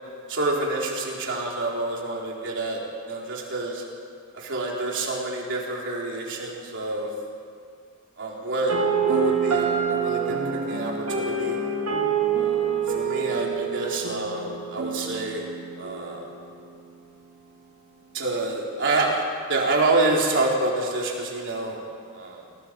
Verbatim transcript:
sort of an interesting challenge I've always wanted to get at, you know, just because I feel like there's so many different variations of um, what, what would be a, a really good cooking opportunity. For me, I, I guess um, I would say uh, to, I, yeah, I've always talked about this dish because, you know,